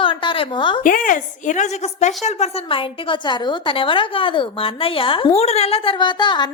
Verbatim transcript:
అంటారేమో. ఎస్, ఈ రోజు ఒక స్పెషల్ పర్సన్ మా ఇంటికి వచ్చారు. తను ఎవరో కాదు, మా అన్నయ్య. మూడు నెలల తర్వాత